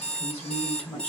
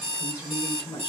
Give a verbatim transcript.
Comes really too much